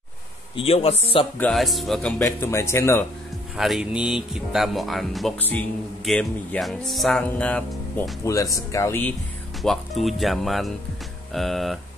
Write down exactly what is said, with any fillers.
Yo, what's up guys, welcome back to my channel. Hari ini kita mau unboxing game yang sangat populer sekali waktu zaman uh,